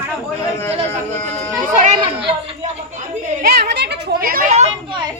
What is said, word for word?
আমাদের একটা ছবি